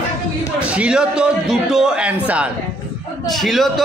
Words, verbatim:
ছিল তো দুটো অ্যান্সার, ছিল তো